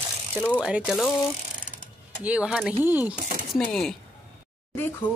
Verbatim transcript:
चलो, अरे चलो, ये वहां नहीं, इसमें देखो।